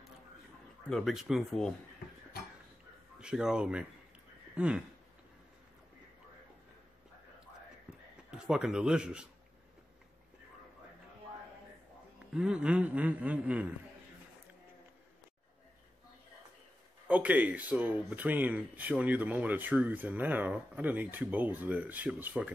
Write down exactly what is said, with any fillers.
Got a big spoonful. She got all over me. Mmm. It's fucking delicious. Mm mm mm mm mm. Okay, so between showing you the moment of truth and now, I done ate two bowls of that. Shit was fucking